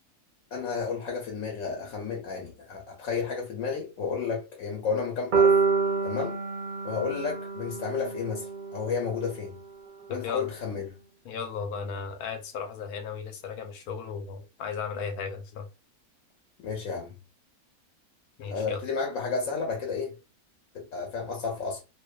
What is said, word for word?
أنا هاقول حاجة في دماغي أخمن يعني ه هاتخيّل حاجة في دماغي وأقول لك هي مكوّنة من كام حرف تمام، وهاقول لك بنستعملها في إيه مثلًا أو هي موجودة فين، طب وأنت حاول يالّا، تخمّنها. يالّا والله أنا قاعد الصراحة زهقان أوي لسه راجع من الشغل وعايز أعمل أي حاجة الصراحة. ماشي يا عم. ماشي آآ يالّا. أبتدي معاك بحاجة سهلة بعد كده إيه، تبقى فاهم أصعب فأصعب.